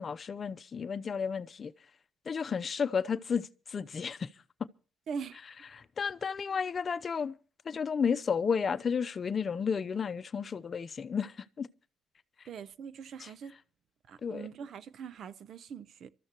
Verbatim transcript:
老师问题，问教练问题，那就很适合他自己自己。对。但但另外一个他就他就都没所谓啊，他就属于那种乐于滥竽充数的类型的。对，所以就是还是啊，我们对，就还是看孩子的兴趣。